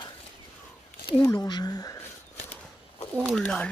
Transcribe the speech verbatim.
Oh l'engin. Oh là là.